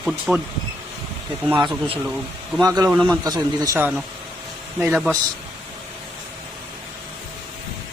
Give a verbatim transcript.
pudpud. Kaya pumasok doon sa loob. Gumagalaw naman kaso hindi na siya ano, nailabas.